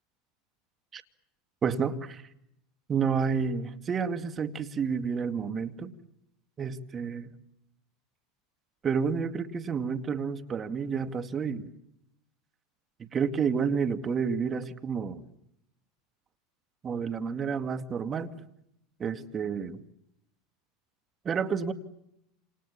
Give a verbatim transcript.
Pues no, no hay, sí, a veces hay que sí vivir el momento, este, pero bueno, yo creo que ese momento al menos para mí ya pasó y, y creo que igual ni lo puede vivir así como, como de la manera más normal, este, pero pues bueno.